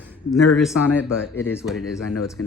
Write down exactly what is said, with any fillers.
nervous on it, but it is what it is. I know it's gonna